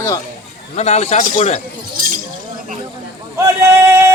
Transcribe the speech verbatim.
இன்னும் நாலு ஷாட் போடு.